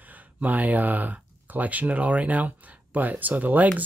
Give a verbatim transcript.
my uh, collection at all right now. But so the legs